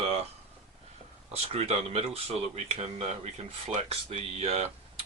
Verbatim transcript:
uh, a screw down the middle so that we can uh, we can flex the uh,